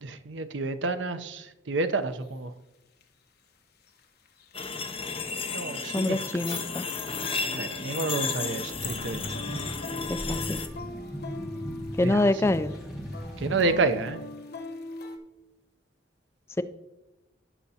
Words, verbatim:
Definida tibetanas. Tibetanas, supongo. No, hombres chinos. Ninguno lo sabía estrictamente. Es fácil. Que no decaiga. Que no decaiga, ¿eh? Sí.